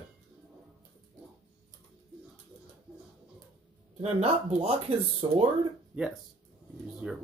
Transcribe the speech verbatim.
Can I not block his sword? Yes. Use your